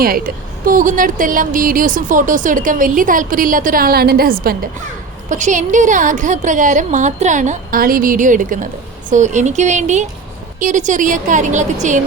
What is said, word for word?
ആയിട്ട് പോകുന്നിടത്തെല്ലാം വീഡിയോസും ഫോട്ടോസും എടുക്കാൻ വലിയ താല്പര്യമില്ലാത്ത ഒരാളാണ് എൻ്റെ ഹസ്ബൻഡ്. പക്ഷേ എൻ്റെ ഒരു ആഗ്രഹപ്രകാരം മാത്രമാണ് ആൾ ഈ വീഡിയോ എടുക്കുന്നത്. സോ എനിക്ക് വേണ്ടി ഈ ഒരു ചെറിയ കാര്യങ്ങളൊക്കെ ചെയ്യുന്നത്